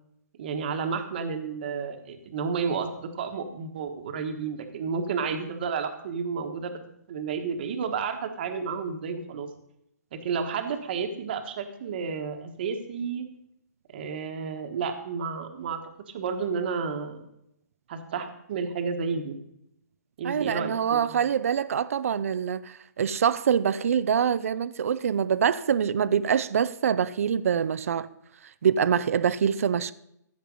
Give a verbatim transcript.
يعني على محمل ال- ان هم يبقوا اصدقاء م- م- قريبين، لكن ممكن عادي تفضل علاقتي بيهم موجوده بس من بعيد لبعيد، وابقى عارفه اتعامل معاهم ازاي وخلاص. لكن لو حد في حياتي بقى بشكل اساسي، آه لا، ما ما اعتقدش برضو ان انا هستحمل حاجه زي دي. ايوه، انتي ايه لان رايك هو فيها؟ خلي بالك، اه طبعا ال- الشخص البخيل ده زي ما انت قلتي، ما ب- بس مش ما بيبقاش بس بخيل بمشاعره، بيبقى مخ- بخيل في مشاعره